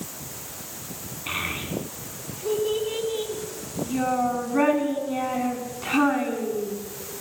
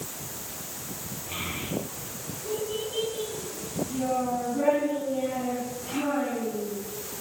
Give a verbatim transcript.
You're running out of time.